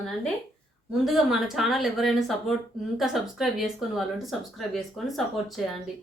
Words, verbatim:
అండి. ముందుగా మన ఛానల్ ఎవరైనా సపోర్ట్ ఇంకా సబ్స్క్రైబ్ చేసుకొని వాళ్ళు ఉంటే సబ్స్క్రైబ్ చేసుకొని సపోర్ట్ చేయండి.